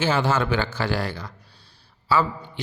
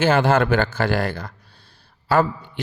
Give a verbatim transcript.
के आधार पर रखा जाएगा। अब